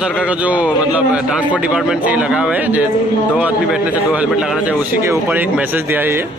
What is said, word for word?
सरकार का जो मतलब ट्रांसपोर्ट डिपार्टमेंट से ही लगा हुआ है, दो आदमी बैठने से दो हेलमेट लगाना चाहिए, उसी के ऊपर एक मैसेज दिया है ये।